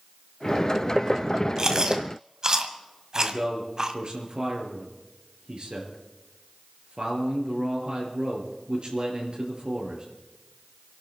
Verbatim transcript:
"I'll go for some firewood," he said, following the rawhide road which led into the forest.